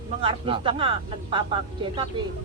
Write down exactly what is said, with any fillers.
Mga artista nga, nagpapak-check up eh.